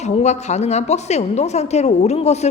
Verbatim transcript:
경우가 가능한 버스의 운동 상태로 옳은 것을